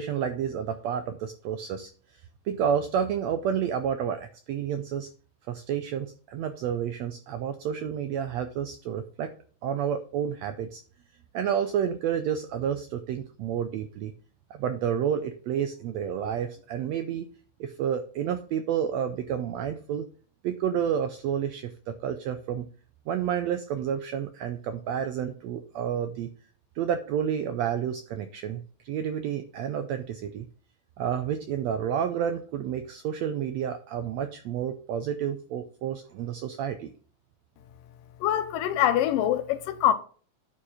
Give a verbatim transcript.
like these are the part of this process because talking openly about our experiences, frustrations, and observations about social media helps us to reflect on our own habits and also encourages others to think more deeply about the role it plays in their lives. And maybe if uh, enough people uh, become mindful, we could uh, slowly shift the culture from one mindless consumption and comparison to uh, the to that truly values connection, creativity, and authenticity, uh, which in the long run could make social media a much more positive fo- force in the society. Well, couldn't agree more. It's a com-